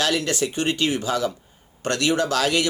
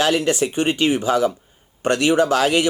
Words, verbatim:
ലാലിൻ്റെ security വിഭാഗം പ്രതിയുടെ baggage